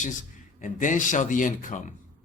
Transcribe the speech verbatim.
and then shall the end come.